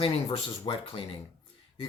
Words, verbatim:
cleaning versus wet cleaning. You